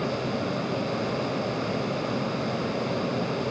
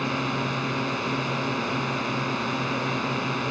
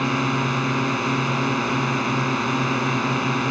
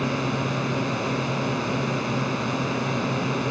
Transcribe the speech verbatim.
(no speech)